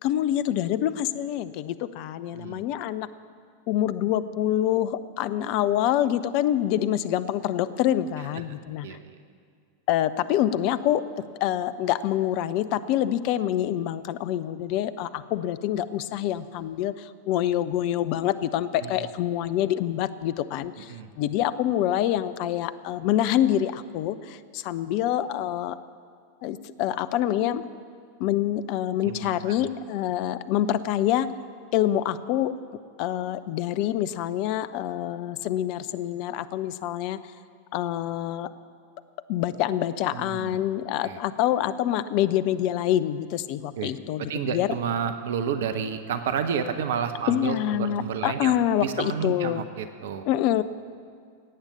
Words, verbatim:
"Kamu lihat udah ada belum hasilnya?" Yang kayak gitu kan. Ya Mhm. namanya anak umur dua puluhan awal gitu kan jadi masih gampang terdoktrin kan gitu. Nah, Iya. eee, tapi untungnya aku, tet eee, nggak mengurangi tapi lebih kayak menyeimbangkan, "Oh ya udah deh, eee, aku berarti nggak usah yang sambil ngoyo-ngoyo banget gitu sampai kayak Mhm. semuanya diembat," gitu kan. Mhm. Jadi aku mulai yang kayak, eee, menahan diri aku sambil, eee, es eee, apa namanya, men eee, mencari, Menyeimbangkan. eee, memperkaya ilmu aku, eee, dari misalnya, eee, seminar-seminar atau misalnya, eee, Mhm, bacaan-bacaan, eee, oke. atau atau ma media-media lain gitu sih Oke, waktu itu berarti gitu nggak biar cuma melulu dari kantor aja ya, tapi malah Iya, ambil sumber-sumber lain yang heeh, bisa waktu itu, menunjang waktu itu. mhm.